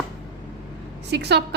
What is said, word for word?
Six of